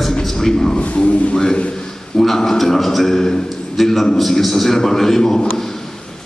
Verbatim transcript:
che esprimono comunque un'arte, l'arte della musica. Stasera parleremo